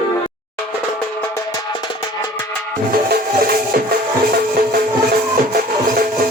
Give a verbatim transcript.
(no speech)